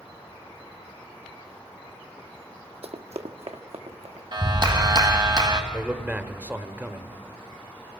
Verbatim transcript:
They look back and saw him coming.